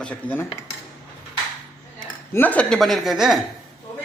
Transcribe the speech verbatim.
சட்னி தானே? என்ன சட்னி பண்ணியிருக்க இது?